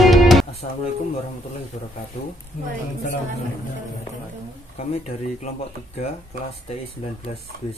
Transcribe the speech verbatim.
Assalamualaikum warahmatullahi wabarakatuh. Kami dari kelompok tiga kelas T I sembilan belas B